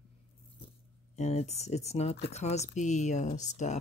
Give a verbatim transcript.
And it's it's not the Cosby uh, stuff.